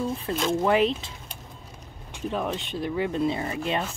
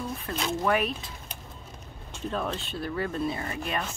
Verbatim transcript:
for the weight. two dollars for the ribbon there, I guess.